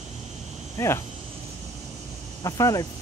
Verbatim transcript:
yeah, I find it